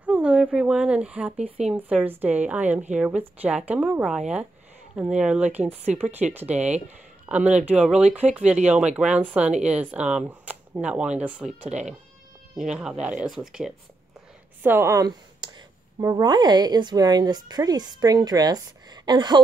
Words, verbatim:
Hello everyone and happy Theme Thursday. I am here with Jack and Mariah and they are looking super cute today. I'm going to do a really quick video. My grandson is um, not wanting to sleep today. You know how that is with kids. So um, Mariah is wearing this pretty spring dress and